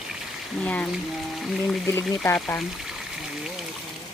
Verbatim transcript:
Ayan. Ang dinidilig ni Tatang.